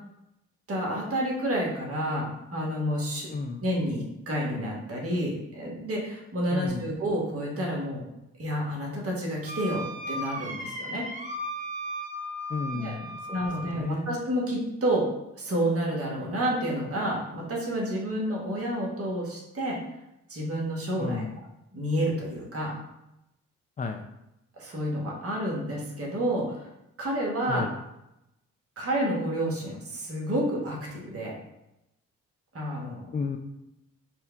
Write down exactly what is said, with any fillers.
たあたりくらいから、あの、もう、しゅうん。年にいっかいになったり、え、で、もうななじゅううん。ごを超えたらもう、いや、あなたたちが来てよってなるんですよね。うで、ん、そうですなので、ね。私もきっとそうなるだろうなっていうのが、私は自分の親を通して、自分の将来がうん。見えるというか、はい。そういうのがあるんですけど、彼ははい。彼のご両親はすごくアクティブで、あのうん。